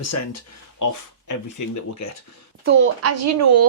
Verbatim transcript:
percent off everything that we'll get. So as you know,